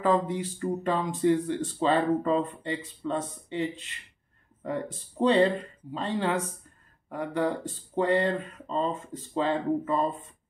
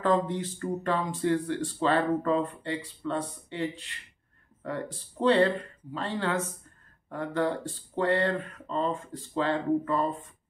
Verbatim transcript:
of these two terms is square root of x plus h uh, square minus uh, the square of square root of